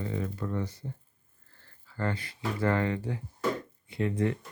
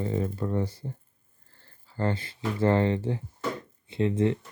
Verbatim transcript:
burası. Karşı dairede kedi